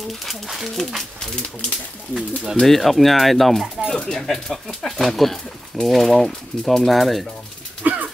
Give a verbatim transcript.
นี่ออกง่ายดอมงานกดโอ้โหทอมน้าเลย